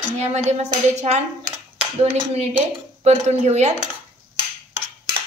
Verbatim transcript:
आणि यामध्ये मसाले छान दोन एक मिनिटे परतून घेऊयात।